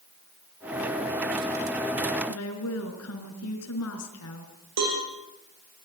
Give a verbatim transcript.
I will come with you to Moscow.